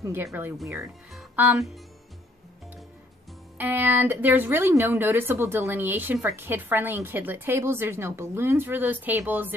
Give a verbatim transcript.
can get really weird. Um, and there's really no noticeable delineation for kid-friendly and kidlit tables. There's no balloons for those tables.